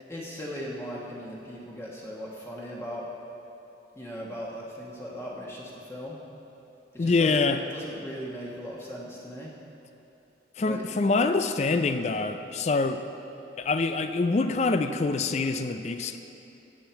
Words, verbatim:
It's silly in my opinion that people get so like funny about, you know, about like things like that when it's just a film. It yeah. Doesn't, it doesn't really make a lot of sense to me. From but, from my understanding though, so I mean, like, it would kind of be cool to see this in the big screen.